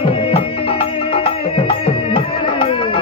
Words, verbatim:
(no speech)